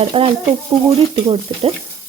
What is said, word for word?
ഒരല്പം ഉപ്പ് കൂടി ഇട്ട് കൊടുത്തിട്ട്